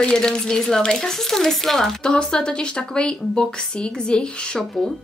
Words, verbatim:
jeden z výzlových. Já jsem si to myslela. Tohle je totiž takovej boxík z jejich shopu.